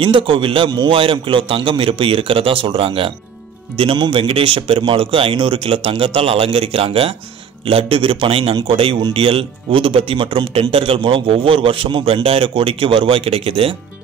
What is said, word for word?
இந்த கோவில்ல மூவாயிரம் கிலோ தங்கம் இருப்பு இருக்கிறதா சொல்றாங்க. தினமும் வெங்கடேஷ பெருமாளுக்கு ஐநூறு கிலோ தங்கத்தால் அலங்கரிக்கிறாங்க. லட்டு விற்பனை, நன்கொடை, உண்டியல், ஊதுபத்தி மற்றும் டெண்டர்கள் மூலம் ஒவ்வொரு வருஷமும் ரெண்டாயிரம் கோடிக்கு வருவாய் கிடைக்குது.